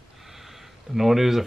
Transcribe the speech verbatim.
The no news